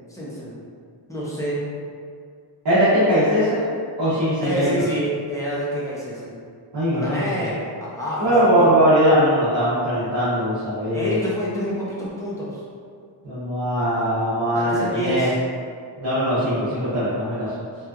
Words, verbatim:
No sé. ¿Era de Kika y César? ¿O sin Eh, sí, cerebro? sí, era de Kika y César. Ay, no. Gané, papá, Bueno, fácil. por variedad, no, estamos calentando, no sabía. Eh, tengo, tengo poquitos puntos. Vamos a, vamos a Hay que dar ser diez. diez. No, no, no, cinco, cinco está bien, hazme caso.